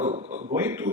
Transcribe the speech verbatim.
Going to